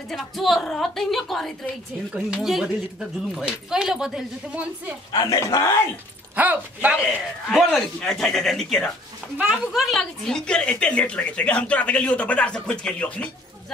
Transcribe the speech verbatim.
जना चोर रहत नै करैत रहै छै कहीं मन बदल जेते त जुलुम भए कहिलो बदल जेते मन से अमेर भाई हां बाबू गोर लगे अच्छा अच्छा निकेरा बाबू गोर लगे छै निकर एते लेट लगे छै हम तोरा त गेलियो त बाजार से खोज के लियो अखनी